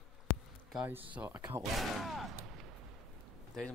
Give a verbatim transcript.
Guys, so I can't wait.